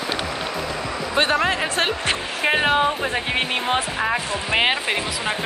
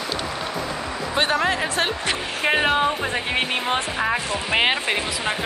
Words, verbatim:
Pues dame el cel. Hello, pues aquí vinimos a comer, pedimos una